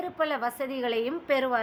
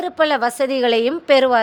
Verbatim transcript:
பல வசதிகளையும் பெறுவார்.